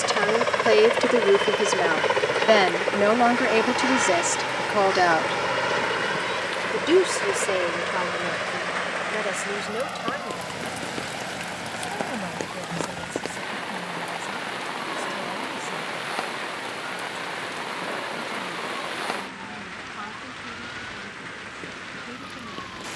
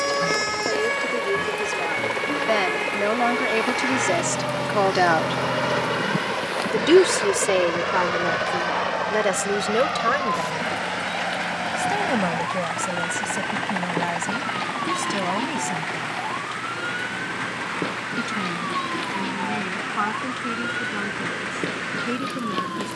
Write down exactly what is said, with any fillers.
tongue clave to the roof of his mouth. Then, no longer able to resist, called out. "The deuce, you say," replied the Marquis. "Let us lose no time then." "Stay a moment, Your Excellency," said Peppino, rising. "You still owe me something." Between them, and Marie, far from pleading for confidence, Katie committed